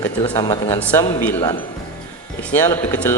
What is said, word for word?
kecil sama dengan sembilan. X nya lebih kecil